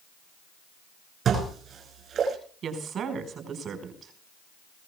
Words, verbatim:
"Yes, sir," said the servant.